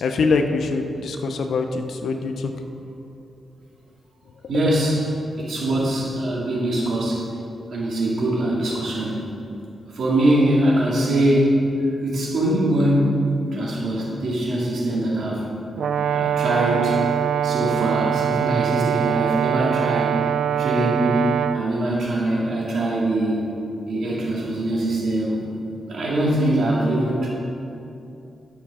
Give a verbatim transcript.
I feel like we should discuss about it. What do you think? Yes, it's what's uh, been discussed, and it's a good uh, discussion. For me, I can say it's only one transportation system that I've uh, tried so far. Since my existence, I've never tried train. I've never tried. I tried the the air transportation system. I don't think I've even